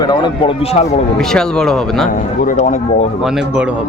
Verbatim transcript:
এটা অনেক বড়, বিশাল বড় গরু। বিশাল বড় হবে না গরু? এটা অনেক বড় হবে, অনেক বড় হবে।